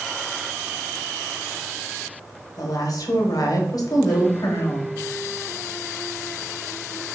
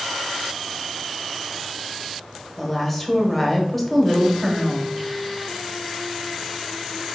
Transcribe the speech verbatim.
The last to arrive was the little Colonel.